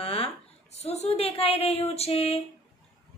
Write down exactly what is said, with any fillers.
શું શું દેખાઈ રહ્યું છે?